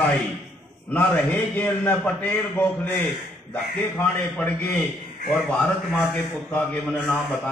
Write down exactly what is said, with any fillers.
न रहे जेल न पटेल गोखले, धक्के खाने पड़ गए और भारत माँ के पुस्ता के मैंने नाम बता